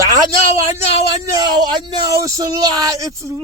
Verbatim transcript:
I know, I know, I know, I know, it's a lot, it's a